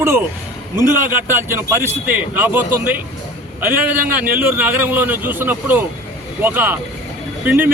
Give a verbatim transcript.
ఇప్పుడు ముందుగా కట్టాల్సిన పరిస్థితి రాబోతుంది. అదేవిధంగా నెల్లూరు నగరంలోనే చూసినప్పుడు ఒక పిండి